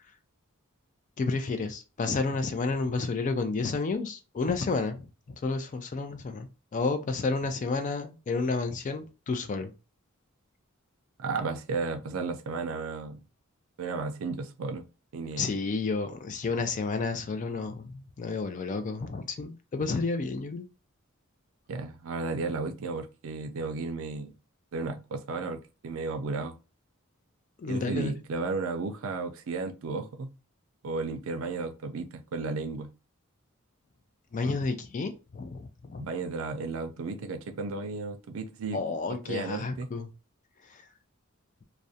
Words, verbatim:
¿Qué prefieres? ¿Pasar una semana en un basurero con diez amigos? Una semana. Solo, es- solo una semana. O pasar una semana en una mansión tú solo. Ah, pasar, pasar la semana en una mansión yo solo. Y ni- Sí, yo, si una semana solo no, no me vuelvo loco. Sí, lo pasaría bien, yo creo. ya, ahora daría la última porque tengo que irme a hacer unas cosas ahora porque estoy medio apurado. ¿Qué Dale, preferís? dale. ¿Clavar una aguja oxidada en tu ojo? ¿O limpiar baños de autopistas con la lengua? ¿Baño de qué? Baños de la, en la autopista, ¿caché? Cuando vayas en la autopista, sí, Oh, qué espontáneamente. asco.